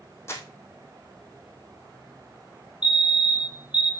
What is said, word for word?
(no speech)